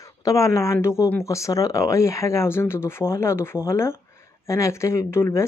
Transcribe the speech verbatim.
وطبعا لو عندكم مكسرات او اي حاجة عاوزين تضيفوها لها ضيفوها لها. انا هكتفي بدول بس.